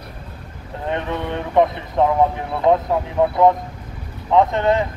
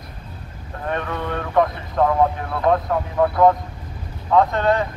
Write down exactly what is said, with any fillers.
რუკაში სარვატილობას სამიმართვას ასევე